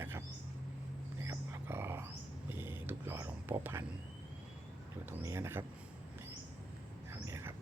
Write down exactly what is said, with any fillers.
นะครับนะครับแล้วก็มีรูปหล่อหลวงพ่อพันอยู่ตรงนี้นะครับ